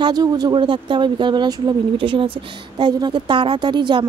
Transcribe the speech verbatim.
সাজুগুজু করে থাকতে হবে। বিকালবেলা শুনলাম ইনভিটেশন আছে, তাই জন্য তাড়াতাড়ি জামা